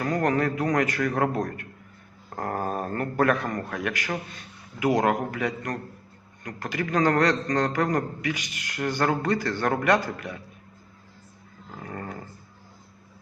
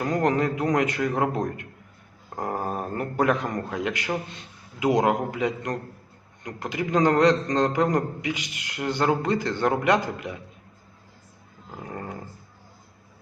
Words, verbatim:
Чому вони думають, що їх грабують? А, ну, бляха-муха, якщо дорого, блядь, ну, ну потрібно, напевно, більш заробити, заробляти, блядь.